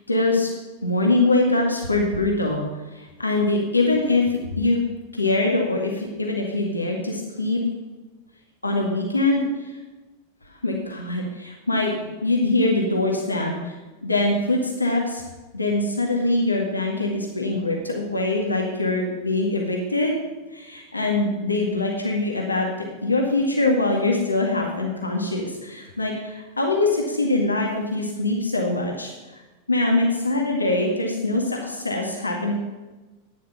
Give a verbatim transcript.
Those morning wake ups were brutal. And even if you cared, or if even if you dared to sleep on a weekend, my God, my you'd hear the door slam, then footsteps, then suddenly your blanket is being ripped away like you're being evicted, and they'd lecture you about your future while you're still half unconscious. Like, how will you succeed in life if you sleep so much? Ma'am, it's Saturday. There's no success happening